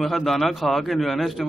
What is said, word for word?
मैं दाना खा के जो है ना इस टाइम